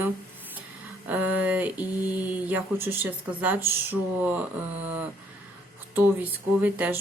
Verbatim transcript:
І я хочу ще сказати, що хто військовий, теж